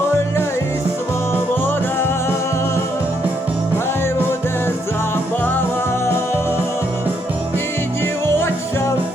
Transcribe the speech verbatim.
Воля і свобода, хай буде забава.